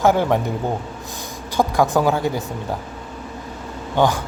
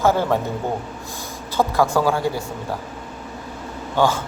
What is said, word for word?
차를 만들고 첫 각성을 하게 됐습니다. 어,